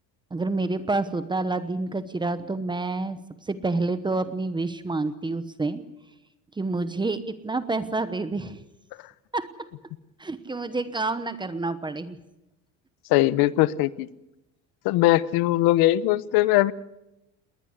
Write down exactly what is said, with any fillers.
अगर मेरे पास होता अलादीन का चिराग तो मैं सबसे पहले तो अपनी विश मांगती उससे कि मुझे इतना पैसा दे दे कि मुझे काम ना करना पड़े। सही, बिल्कुल सही चीज। सब मैक्सिमम लोग यही सोचते हैं। मैं